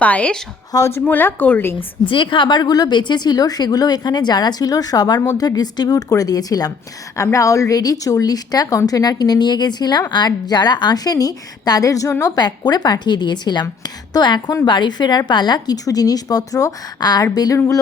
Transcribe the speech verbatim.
পায়েস, Hajmola, cold drinks. যে খাবারগুলো বেঁচে ছিল সেগুলো এখানে যারা ছিল সবার মধ্যে ডিস্ট্রিবিউট করে দিয়েছিলাম। আমরা অলরেডি চল্লিশটা কন্টেনার কিনে নিয়ে গেছিলাম, আর যারা আসেনি তাদের জন্য প্যাক করে পাঠিয়ে দিয়েছিলাম। তো এখন বাড়ি ফেরার পালা। কিছু জিনিসপত্র আর বেলুনগুলো